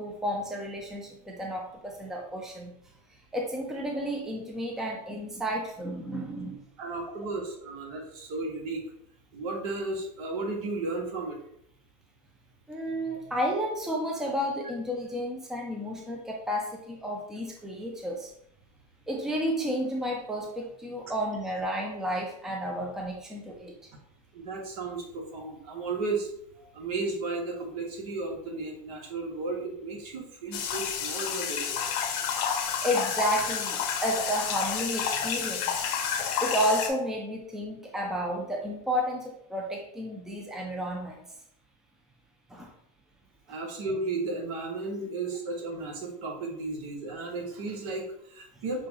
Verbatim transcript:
who forms a relationship with an octopus in the ocean. It's incredibly intimate and insightful. An octopus, uh, that's so unique. What does uh, what did you learn from it? Mm, I learned so much about the intelligence and emotional capacity of these creatures. It really changed my perspective on marine life and our connection to it. That sounds profound. I'm always amazed by the complexity of the na- natural world. It makes you feel so small in a way. Exactly, as a humbling experience. It also made me think about the importance of protecting these environments. Absolutely, the environment is such a massive topic these days, and it feels like we are